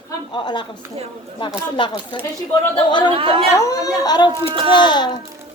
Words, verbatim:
아, 라갑스. 라갑스, 라갑스. 대시 벌어다. 어, 알아, 알아, 보이더라.